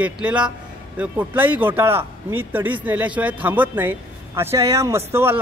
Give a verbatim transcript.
घेतलेला कुठलाही घोटाळा मी तडीच नेल्याशिवाय थांबत नाही अशा या मस्तवाल